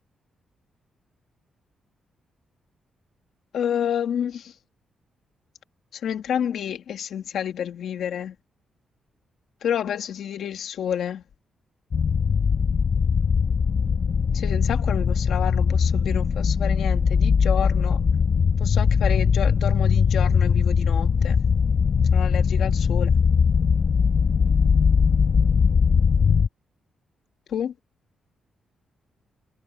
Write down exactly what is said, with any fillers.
Ehm, sono entrambi essenziali per vivere, però penso ti direi il sole. Se senza acqua non mi posso lavare, non posso bere, non posso fare niente. Di giorno posso anche fare, gio- dormo di giorno e vivo di notte. Sono allergica al sole. Tu?